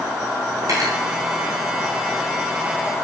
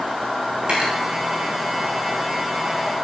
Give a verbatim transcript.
(no speech)